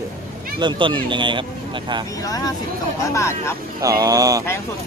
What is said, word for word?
เริ่มต้นยังไงครับราคาสี่ร้อยห้าสิบ สองร้อยบาทครับอ๋อแพงสุด